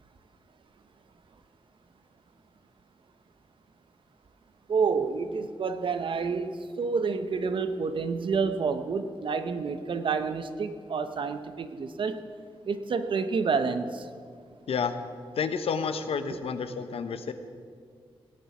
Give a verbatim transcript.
Oh, it is, but then I saw the incredible potential for good, like in medical diagnostic or scientific research. It's a tricky balance. Yeah. Thank you so much for this wonderful conversation.